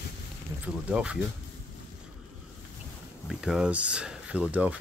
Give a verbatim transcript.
in Philadelphia, because Philadelphia